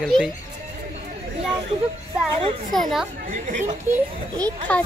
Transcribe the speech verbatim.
यहाँ के जो पैरट्स है ना, इनकी एक खास